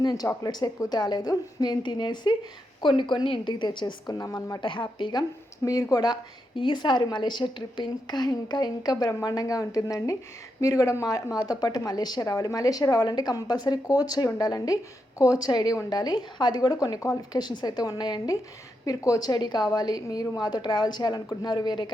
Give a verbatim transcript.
నేను చాక్లెట్స్ ఎక్కువ తేలేదు, మేము తినేసి కొన్ని కొన్ని ఇంటికి తెచ్చేసుకున్నాం అనమాట హ్యాపీగా. మీరు కూడా ఈసారి మలేషియా ట్రిప్ ఇంకా ఇంకా ఇంకా బ్రహ్మాండంగా ఉంటుందండి. మీరు కూడా మా మాతో పాటు మలేషియా రావాలి. మలేషియా రావాలంటే కంపల్సరీ కోచ్ అయి ఉండాలండి, కోచ్ ఐడి ఉండాలి. అది కూడా కొన్ని క్వాలిఫికేషన్స్ అయితే ఉన్నాయండి. మీరు కోచ్ ఐడి కావాలి, మీరు మాతో ట్రావెల్ చేయాలనుకుంటున్నారు, వేరే